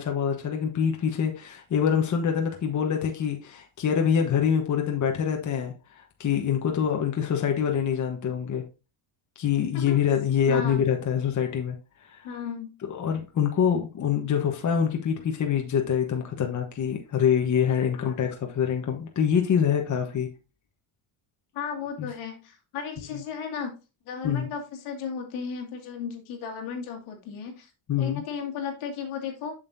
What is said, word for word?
अच्छा बहुत अच्छा। लेकिन पीठ पीछे एक बार हम सुन रहे थे ना, तो कि बोल रहे थे कि कि अरे भैया घर ही में पूरे दिन बैठे रहते हैं, कि इनको तो इनकी सोसाइटी वाले नहीं जानते होंगे कि ये भी रह, ये आदमी भी हाँ रहता है सोसाइटी में। हाँ तो और उनको, उन जो फुफ्फा है उनकी पीठ पीछे भी इज्जत है एकदम खतरनाक, कि अरे ये है इनकम टैक्स ऑफिसर, इनकम, तो ये चीज़ है काफ़ी। हाँ, वो तो है। और एक चीज़ जो है ना, हम्म। गवर्नमेंट ऑफ़िसर जो होते हैं, फिर जो जिनकी गवर्नमेंट जॉब होती है, कहीं न हम्म। कहीं हमको लगता है कि वो देखो